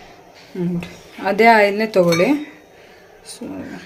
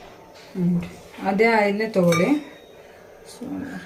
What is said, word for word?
ಅದೇ ಆಯಿಲ್ನೇ ತೊಗೊಳ್ಳಿ.